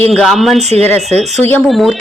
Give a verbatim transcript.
இங்கு அம்மன் சிரசு சுயம்பு மூர்த்தி